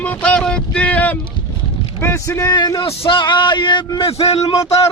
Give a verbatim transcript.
مطر الديم بسنين الصعايب مثل مطر